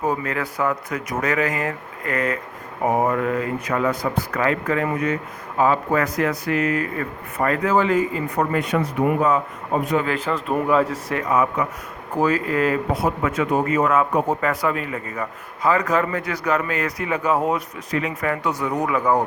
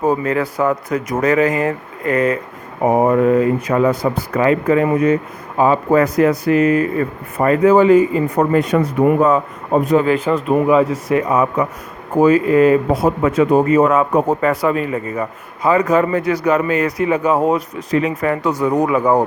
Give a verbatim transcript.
मेरे साथ जुड़े रहें और इंशाल्लाह सब्सक्राइब करें मुझे। आपको ऐसे ऐसे फ़ायदे वाली इंफॉर्मेशंस दूंगा, ऑब्जर्वेशंस दूंगा, जिससे आपका कोई बहुत बचत होगी और आपका कोई पैसा भी नहीं लगेगा। हर घर में, जिस घर में एसी लगा हो, सीलिंग फ़ैन तो ज़रूर लगा हो।